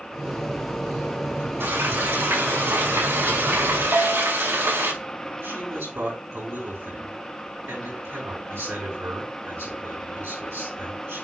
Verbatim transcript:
She was but a little thing, and it cannot be said of her, as of a useless thing, she